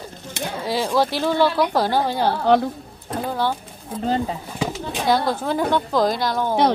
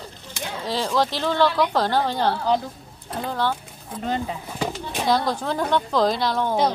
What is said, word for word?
ủa tí lu lo có phở nào vậy nhở? Có lu. Lu lo. Luôn cả. Đang có chúng nó phở nào lo.